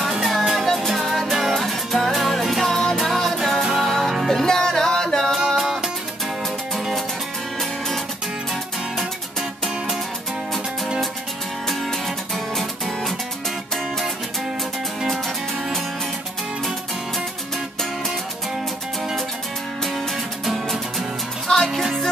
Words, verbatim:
I can